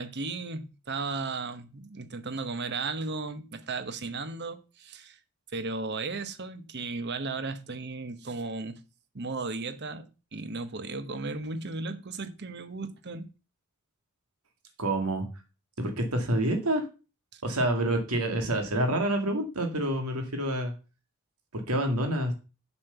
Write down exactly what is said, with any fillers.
Aquí estaba intentando comer algo, me estaba cocinando, pero eso, que igual ahora estoy como modo dieta y no he podido comer mucho de las cosas que me gustan. ¿Cómo? ¿De por qué estás a dieta? O sea, pero que, o sea, será rara la pregunta, pero me refiero a ¿por qué abandonas?